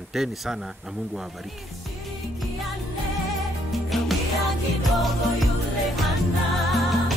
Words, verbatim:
Asanteni sana na Mungu awabariki.